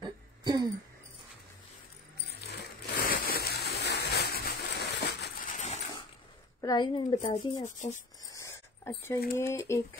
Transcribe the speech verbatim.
Price मैंने बता दी है आपको। अच्छा ये एक